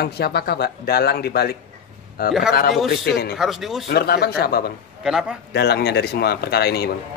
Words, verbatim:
Siapakah Pak dalang dibalik uh, ya, perkara Bu Christine ini? Harus diusut. Menurut Abang ya, siapa Bang? Kenapa? Dalangnya dari semua perkara ini Bang?